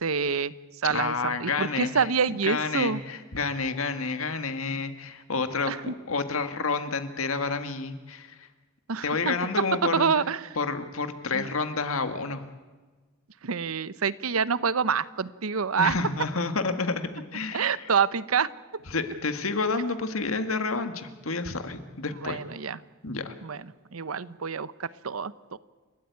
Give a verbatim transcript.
Sí, Salah y Sam Ah, ¿y por qué gané, sabía y gané, eso? gané, gané, gané. Otra, otra ronda entera para mí. Te voy ganando como por, por, por tres rondas a uno. Sí, sé que ya no juego más contigo. Ah, toda pica. Te, te sigo dando posibilidades de revancha, tú ya sabes, después. Bueno, ya. Ya. Bueno, igual voy a buscar todo, todo.